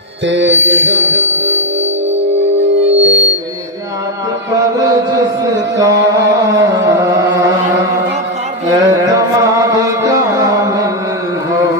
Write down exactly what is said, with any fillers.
तेज पर जिसका एतमाद कामिल हो